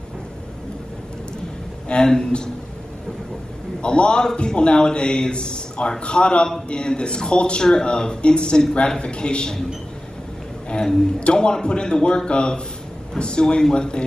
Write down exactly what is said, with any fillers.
And a lot of people nowadays are caught up in this culture of instant gratification and don't want to put in the work of pursuing what they